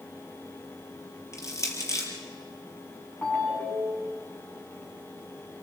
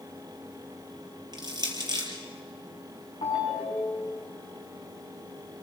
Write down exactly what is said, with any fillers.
(no speech)